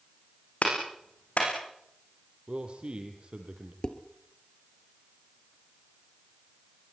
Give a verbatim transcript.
"We'll see," said the conductor.